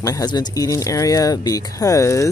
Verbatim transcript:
my husband's eating area because